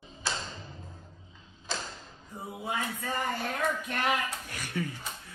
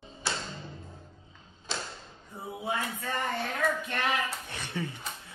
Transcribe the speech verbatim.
Who wants a haircut?